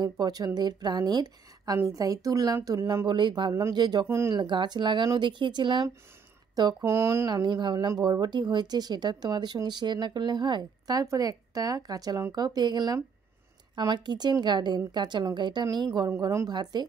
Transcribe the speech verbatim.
পছন্দের প্রাণের, আমি তাই তুললাম তুললাম বলেই ভাবলাম যে যখন গাছ লাগানো দেখিয়েছিলাম তখন আমি ভাবলাম বরবটি হয়েছে সেটা তোমাদের সঙ্গে শেয়ার না করলে হয়। তারপরে একটা কাঁচা লঙ্কাও পেয়ে গেলাম, আমার কিচেন গার্ডেন কাঁচা লঙ্কা, এটা আমি গরম গরম ভাতে